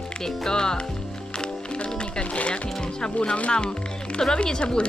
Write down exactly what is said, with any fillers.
เด็กก็ก็จะมีการแกะยากนิดนึงชาบูน้ำดำส่วนว่าไปกินชาบู